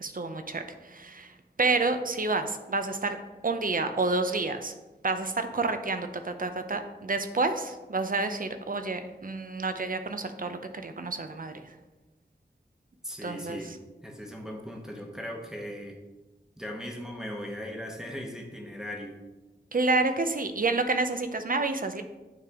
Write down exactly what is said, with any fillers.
estuvo muy chévere. Pero si vas, vas a estar un día o dos días, vas a estar correteando, ta, ta, ta, ta, ta. Después vas a decir, oye, mm, no llegué a conocer todo lo que quería conocer de Madrid. Sí, Entonces, sí, ese es un buen punto. Yo creo que ya mismo me voy a ir a hacer ese itinerario. claro que sí. Y en lo que necesitas me avisas y